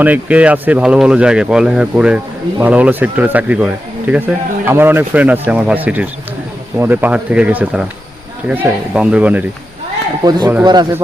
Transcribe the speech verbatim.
অনেকে আছে ভালো ভালো জায়গায় পড়ালেখা করে ভালো ভালো সেক্টরে চাকরি করে, ঠিক আছে। আমার অনেক ফ্রেন্ড আছে আমার ভার্সিটির, তোমাদের পাহাড় থেকে গেছে তারা, ঠিক আছে, বান্দরবানেরই।